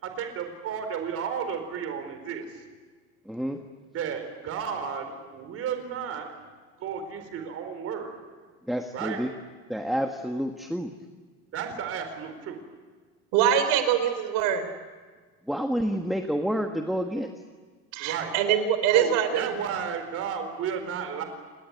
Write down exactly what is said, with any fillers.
I think the part that we all agree on is this, mm-hmm. that God will not go against his own word. That's right? the, the absolute truth. That's the absolute truth. Why he can't go against his word? Why would he make a word to go against? Right. And, then, and that's what I mean. That's why God will not lie.